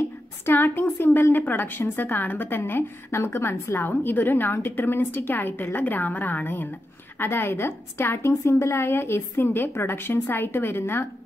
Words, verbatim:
Starting സിമ്പിളിന്റെ productions കാണുമ്പോൾ തന്നെ നമുക്ക് മനസ്സിലാവും ഇതൊരു നോൺ ഡിറ്റർമിനിസ്റ്റിക് ആയിട്ടുള്ള ഗ്രാമർ ആണ് എന്ന്. അതായത് സ്റ്റാർട്ടിംഗ് സിമ്പിളായ എസിന്റെ പ്രൊഡക്ഷൻസ് ആയിട്ട് വരുന്ന